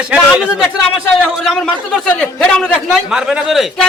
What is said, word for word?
আপনি তো দেখছেন আমার সাথে আমার মারতে ধরছে রে, এটা আমরা দেখ নাই। মারবে না ধরে?